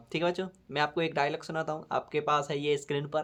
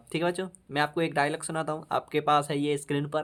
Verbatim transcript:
ठीक है बच्चों, मैं आपको एक डायलॉग सुनाता हूँ, आपके पास है ये स्क्रीन पर।